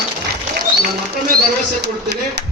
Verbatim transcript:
ನಾನು ಮತ್ತೊಮ್ಮೆ ಭರವಸೆ ಕೊಡ್ತೀನಿ.